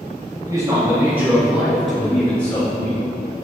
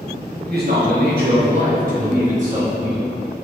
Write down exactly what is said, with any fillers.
It is not the nature of life to leave itself weak.